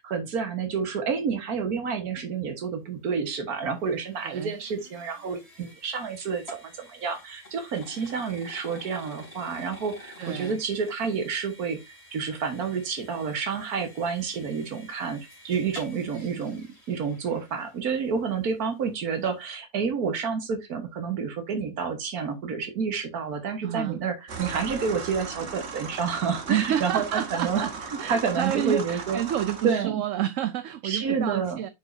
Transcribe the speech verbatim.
很自然的就说，哎，你还有另外一件事情也做的不对是吧？然后或者是哪一件事情，然后你上一次怎么怎么样，就很倾向于说这样的话。然后我觉得其实他也是会，就是反倒是起到了伤害关系的一种看，就一种一种一种一种做法。我觉得有可能对方会觉得，哎，我上次可能可能比如说跟你道歉了，或者是意识到了，但是在你那儿你还是给我记在小本本上，然后他可能他可能就会觉得说，干脆我就不对，说了，我就不是道的。歉。